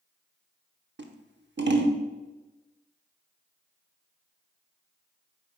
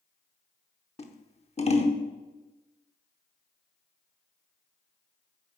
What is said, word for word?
(no speech)